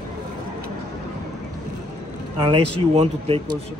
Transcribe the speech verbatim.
Unless you want to take also